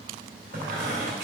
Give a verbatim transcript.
(no speech)